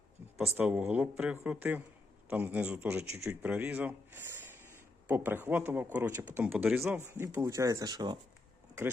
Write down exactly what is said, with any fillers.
Поставив уголок, прикрутив, там знизу теж чуть-чуть прорізав, поприхватував, коротше, потім подорізав і виходить, що